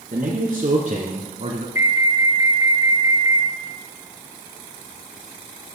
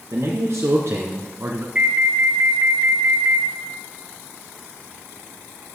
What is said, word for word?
The negatives so obtained are